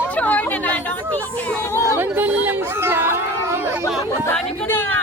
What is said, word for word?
Sure, nanalo ang ticket. Nandun lang siya. Dami ko na